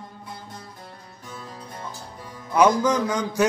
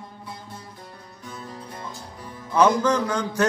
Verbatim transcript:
Alnının